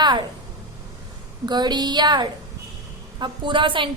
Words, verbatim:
घड़ियाळ. हा पुरा सेंटेन्स